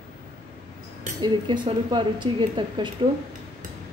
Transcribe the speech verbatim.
ಇದಕ್ಕೆ ಸ್ವಲ್ಪ ರುಚಿಗೆ ತಕ್ಕಷ್ಟು